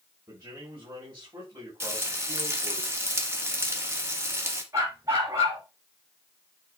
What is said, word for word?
but Jimmy was running swiftly across the field toward it.